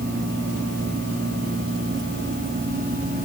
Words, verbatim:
(no speech)